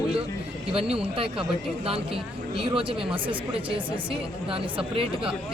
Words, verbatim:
ఇవన్నీ ఉంటాయి కాబట్టి దానికి ఈరోజు మేము అసెస్ కూడా చేసేసి దాన్ని సపరేట్గా